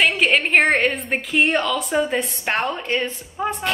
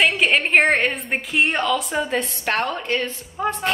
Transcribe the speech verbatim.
sink in here is the key. Also, the spout is awesome.